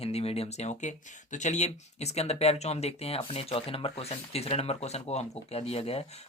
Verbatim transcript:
Hindi medium से। Okay, तो चलिए इसके अंदर प्यारे बच्चों हम देखते हैं अपने चौथे नंबर क्वेश्चन, तीसरे नंबर क्वेश्चन को हमको क्या दिया गया है,